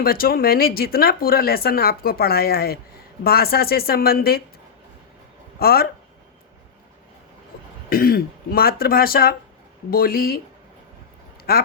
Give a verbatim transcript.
बच्चों, मैंने जितना पूरा लेसन आपको पढ़ाया है भाषा से संबंधित और मातृभाषा बोली,